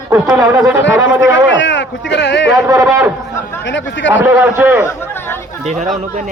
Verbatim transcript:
कुस्ती लावण्यासाठी खाण्यामध्ये यावं. त्याचबरोबर आपल्या गावचे